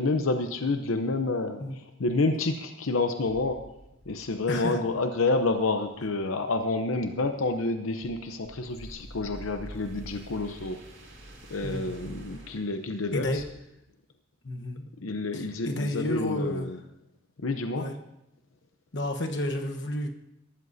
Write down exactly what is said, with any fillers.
mêmes habitudes, les mêmes, euh, les mêmes tics qu'il a en ce moment. Et c'est vraiment agréable à voir que avant même vingt ans de, des films qui sont très sophitiqués aujourd'hui avec les budgets colossaux euh, qu'ils qu'ils Et d'ailleurs, déversent, Mhm. ils, ils, Et ils avaient d'ailleurs, une... euh, euh, Oui, dis-moi. ouais. Non, en fait, je- j'avais voulu